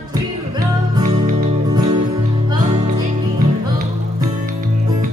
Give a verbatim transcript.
(no speech)